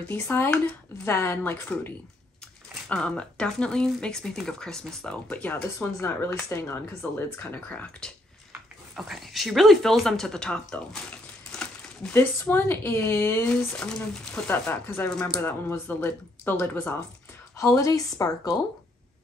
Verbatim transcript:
side than like fruity. Um, definitely makes me think of Christmas though. But yeah, this one's not really staying on because the lid's kind of cracked. Okay, she really fills them to the top though. This one is, I'm gonna put that back because I remember that one was the lid, the lid was off. Holiday Sparkle.